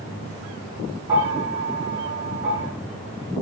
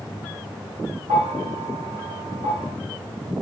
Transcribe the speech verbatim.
(no speech)